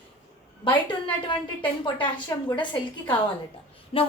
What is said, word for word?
బయట ఉన్నటువంటి ten potassium కూడా సెల్కి కావాలట. నా